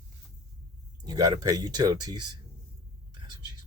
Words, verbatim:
You got to pay utilities. That's what she's